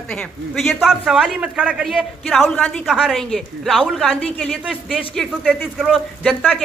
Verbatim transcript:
हैं। तो ये तो आप सवाल ही मत खड़ा करिए कि राहुल गांधी कहाँ रहेंगे। राहुल गांधी के लिए तो इस देश की एक सौ तैंतीस करोड़ जनता के